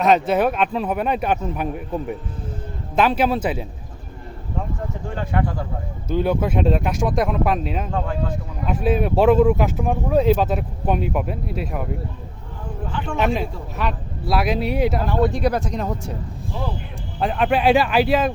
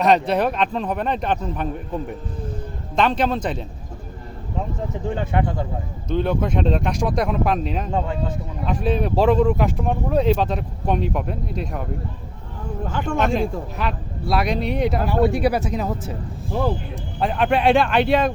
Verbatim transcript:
হ্যাঁ যাই হোক আট মন হবে না, এটা আট মন ভাঙবে কমবে। দাম কেমন চাইলেন? দুই লাখ ষাট হাজার দুই লক্ষ ষাট হাজার কাস্টমার তো এখনো পাননি না? আসলে বড় গরু কাস্টমারগুলো এই বাজারে খুব কমই পাবেন, এটাই স্বাভাবিক। হাট লাগেনি এটা না, ওইদিকে বেচা কিনা হচ্ছে। আচ্ছা আপনার এটা আইডিয়া